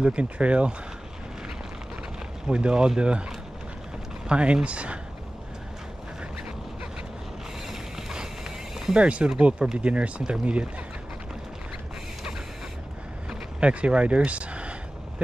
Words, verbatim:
looking trail with all the pines. Very suitable for beginners, intermediate, X C riders.